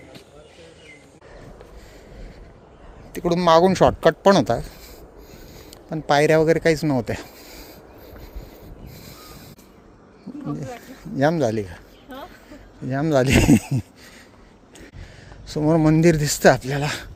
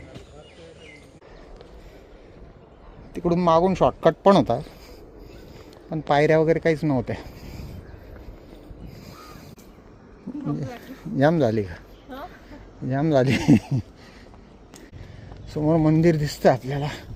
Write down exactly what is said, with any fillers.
तिकडून मागून शॉर्टकट पण होता, पण पायऱ्या वगैरे काहीच नव्हत्या. जाम झाली का? जाम झाली. समोर मंदिर दिसतं आपल्याला.